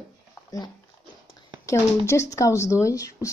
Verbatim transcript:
né? Que é o Just Cause dois, o